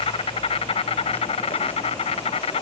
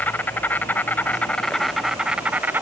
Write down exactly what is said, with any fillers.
(no speech)